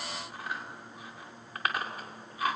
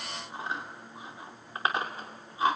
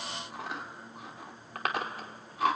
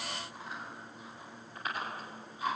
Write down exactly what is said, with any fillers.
(no speech)